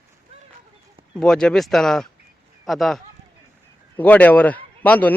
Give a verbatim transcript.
बोजा बेसताना आता गोड्यावर बांधून